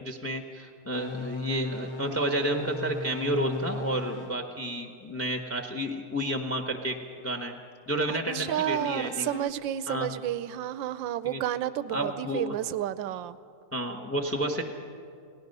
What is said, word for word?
जिसमें अ, ये मतलब अजय देवगन का सर कैमियो रोल था और बाकी नए कास्ट उई अम्मा करके एक गाना है जो रवीना टंडन की बेटी है अच्छा, आई थिंक। समझ गई हाँ समझ गई, हाँ हाँ हाँ, वो ठीक गाना तो है। बहुत आप ही वो फेमस हुआ था। हाँ वो सुबह से